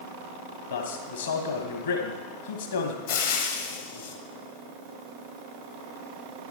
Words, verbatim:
Thus, the Psalter of New Britain keeps stones with us.